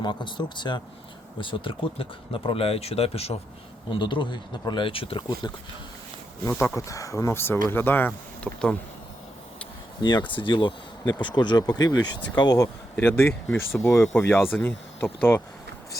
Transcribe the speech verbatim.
Конструкція, ось от трикутник направляючий, да, пішов, вон до другий направляючий трикутник. І отак от воно все виглядає, тобто ніяк це діло не пошкоджує покрівлю. Що цікавого, ряди між собою пов'язані, тобто вся